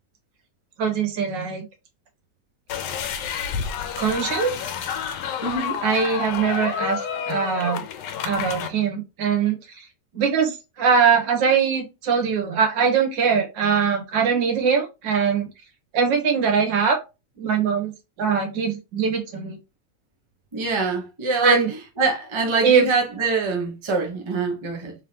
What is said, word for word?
how do you say, like conscious. Mm-hmm. I have never asked uh, about him, and because uh, as I told you, I, I don't care. Uh, I don't need him, and everything that I have, my mom uh, gives give it to me. Yeah, yeah, like And uh, and like you if had the sorry, uh, go ahead.